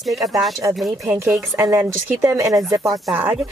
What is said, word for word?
make a batch of mini pancakes and then just keep them in a Ziploc bag